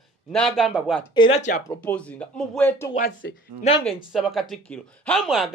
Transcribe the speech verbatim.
n'agamba bw'ati era kya proposing mu bweto wase nange nkisaba Katikkiro hamwe